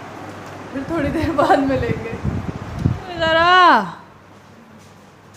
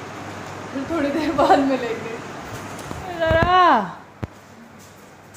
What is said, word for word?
फिर थोड़ी देर बाद मिलेंगे। ज़रा